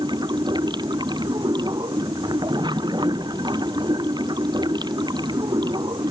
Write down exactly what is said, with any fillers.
(no speech)